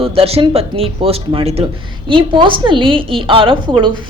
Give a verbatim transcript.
ದರ್ಶನ್ ಪತ್ನಿ ಪೋಸ್ಟ್ ಮಾಡಿದ್ರು. ಈ ಪೋಸ್ಟ್ನಲ್ಲಿ ಈ ಆರೋಪಗಳು